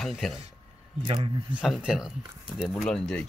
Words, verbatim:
상태는. 상태는. 이제 물론 이제